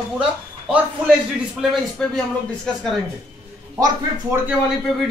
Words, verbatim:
पूरा और full H D display में इस पे भी हम लोग डिस्कस करेंगे। और फिर फोर के वाली पे भी